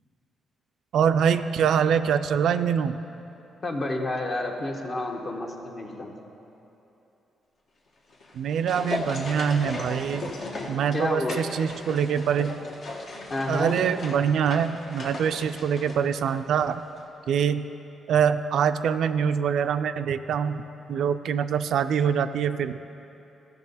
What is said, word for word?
और भाई क्या हाल है, क्या चल रहा है इन दिनों? सब बढ़िया है यार। अपने सुनाओ, हम तो मस्त में एकदम। मेरा भी बढ़िया है भाई। मैं तो क्या बस हुआ? इस चीज को लेके परे हाँ अरे हाँ। बढ़िया है। मैं तो इस चीज को लेके परेशान था कि अ, आजकल मैं न्यूज वगैरह में देखता हूँ लोग की मतलब शादी हो जाती है, फिर